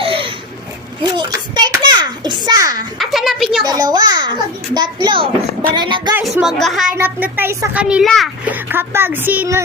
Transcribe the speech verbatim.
Start na! Isa! At hanapin nyo dalawa! Tatlo! Tara na guys, maghahanap na tayo sa kanila. Kapag sino